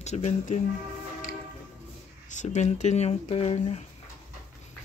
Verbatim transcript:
seventeen. seventeen yung pair niya.